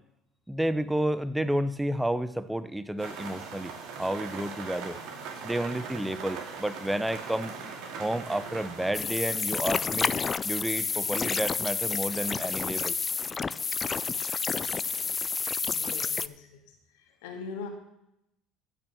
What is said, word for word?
They because they don't see how we support each other emotionally, how we grow together. They only see labels. But when I come home after a bad day and you ask me, did you eat properly? That matter more than any label. Yes, yes, yes. And you know,